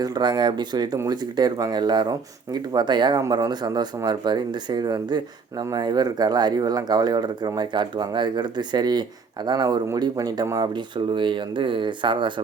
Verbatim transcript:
சொல்கிறாங்க அப்படின்னு சொல்லிட்டு முழிச்சுக்கிட்டே இருப்பாங்க எல்லாரும். இங்கிட்டு பார்த்தா ஏகாம்பரம் வந்து சந்தோஷமாக இருப்பார். இந்த சைடு வந்து நம்ம இவர் இருக்கார்ல அறிவெல்லாம் கவலையோடு இருக்கிற மாதிரி காட்டுவாங்க. அதுக்கடுத்து சரி அதான் நான் ஒரு முடிவு பண்ணிட்டேமா அப்படின்னு சொல்லி வந்து சாரதா